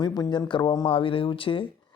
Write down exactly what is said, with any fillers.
ભૂમિપૂજન કરવામાં આવી રહ્યું છે।